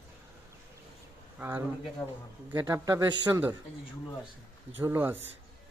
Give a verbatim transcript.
আর গেটআপটা বেশ সুন্দর, এই যে ঝুলো আছে, ঝুলো আছে।